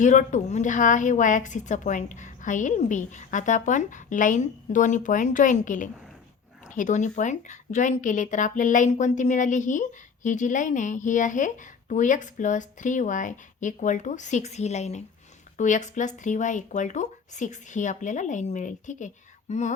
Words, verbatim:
Zero to म्हणजे हा आहे वाय ॲक्सिसचा पॉईंट, हा येईल बी. आता आपण लाईन दोन्ही पॉईंट जॉईन केले, हे दोन्ही पॉईंट जॉईन केले तर आपल्याला लाईन कोणती मिळाली, ही ही जी लाईन आहे ही आहे to x plus three y equal to six he line आहे. To x plus three y equal to six ही आपल्याला लाईन मिळेल. ठीक आहे. मग